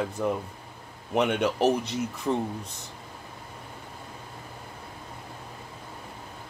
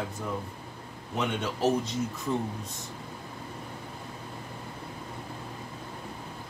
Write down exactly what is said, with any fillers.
of one of the O G crews